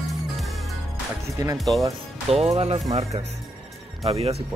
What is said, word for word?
Aquí sí tienen todas, todas las marcas habidas y por